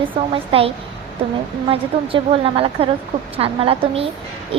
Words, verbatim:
so much ताई, तुम्ही म्हणजे तुमचे बोलणं मला खरंच खूप छान, मला तुम्ही